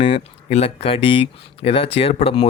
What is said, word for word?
இல்லை கடி ஏதாச்சும் ஏற்படும் போது